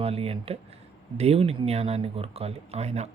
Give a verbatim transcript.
కావాలి అంటే దేవుని జ్ఞానాన్ని కోరుకోవాలి. ఆయన